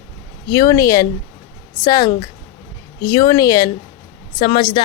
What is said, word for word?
Union, संघ, union, समझदार।